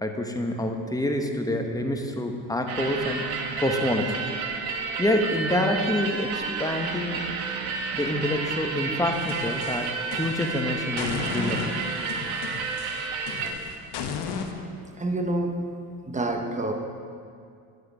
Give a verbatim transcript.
by pushing our theories to their limits through art forms and cosmology. We are indirectly expanding the intellectual infrastructure that future generations will develop. And you know that uh,